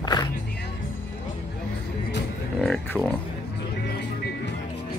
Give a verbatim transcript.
Very cool.